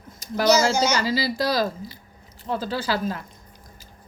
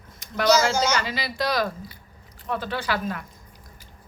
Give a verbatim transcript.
বাবার বাড়িতে আনি নাই তো অতটাও স্বাদ না।